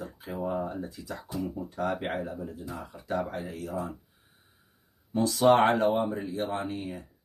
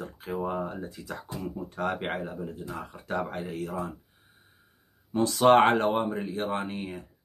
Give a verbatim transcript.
القوى التي تحكمه تابعة إلى بلد آخر، تابعة إلى إيران، منصاعة الأوامر الإيرانية.